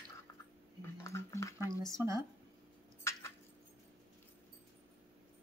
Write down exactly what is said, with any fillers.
And I'm going to bring this one up.